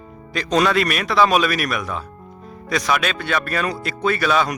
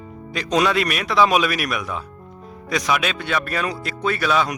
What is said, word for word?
ਤੇ ਉਹਨਾਂ ਦੀ ਮਿਹਨਤ ਦਾ ਮੁੱਲ ਵੀ ਨਹੀਂ ਮਿਲਦਾ। ਤੇ ਸਾਡੇ ਪੰਜਾਬੀਆਂ ਨੂੰ ਇੱਕੋ ਹੀ ਗਲਾ ਹੁੰਦਾ